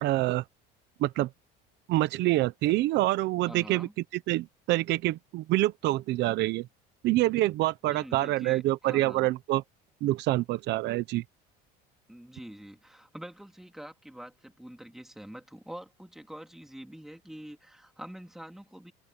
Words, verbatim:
अ, मतलब मछलियाँ थी और वो हाँ, देखिए अभी हाँ। किसी त तरीके की विलुप्त होती जा रही है। तो ये भी एक बहुत बड़ा हुँ, कारण है देखिए जो हाँ, हाँ। पर्यावरण को नुकसान पहुँचा रहा है। जी। जी, जी। बिल्कुल सही कहा, आपकी बात से पूर्ण तरीके से सहमत हूँ और कुछ एक और चीज़ ये भी है कि हम इंसानों को भी